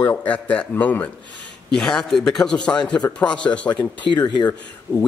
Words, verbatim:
oil at that moment. You have to, because of scientific process, like in Teeter here, we